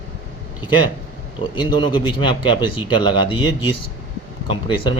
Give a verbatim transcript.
ठीक है। तो इन दोनों के बीच में आप कैपेसिटर लगा दीजिए जिस कंप्रेसर में